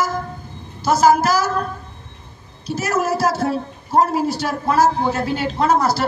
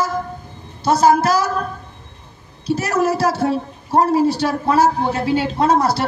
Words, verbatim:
तो सांगता कितें उलयतात खंय कोण मिनिस्टर कोणाक कॅबिनेट कोणा मास्टर